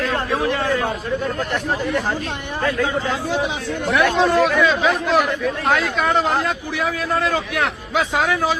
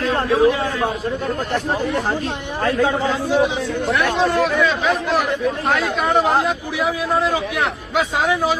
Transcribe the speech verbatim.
ਬਿਲਕੁਲ ਬਿਲਕੁਲ high card ਵਾਲੀਆਂ ਕੁੜੀਆਂ ਵੀ ਇਹਨਾਂ ਨੇ ਰੋਕੀਆਂ। ਮੈਂ ਸਾਰੇ ਨੌਜਵਾਨ